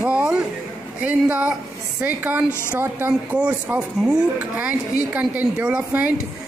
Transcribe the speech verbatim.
All in the second short-term course of MOOC and e-content development.